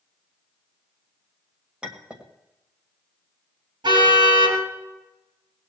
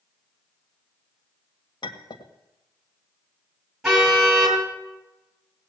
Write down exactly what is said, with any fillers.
(no speech)